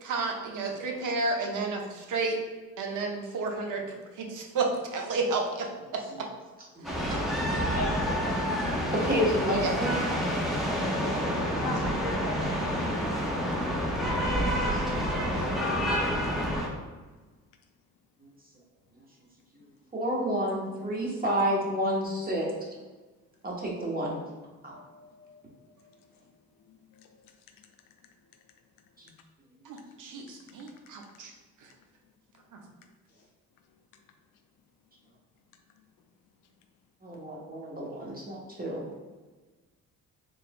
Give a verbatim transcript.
con, you know, three pair and then a straight and then four hundred degrees will definitely help you. Okay. Four one three five one six. I'll take the one. Oh, one of the ones, not two.